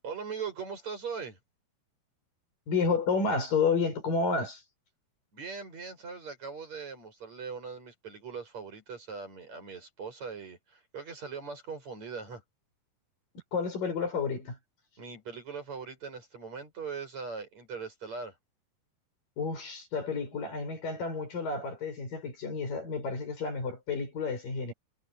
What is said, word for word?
Hola amigo, ¿cómo estás hoy? Viejo Tomás, ¿todo bien? ¿Tú cómo vas? Bien, bien, sabes, acabo de mostrarle una de mis películas favoritas a mi, a mi esposa y creo que salió más confundida. ¿Cuál es tu película favorita? Mi película favorita en este momento es ah, Interestelar. Uf, esta película, a mí me encanta mucho la parte de ciencia ficción y esa me parece que es la mejor película de ese género.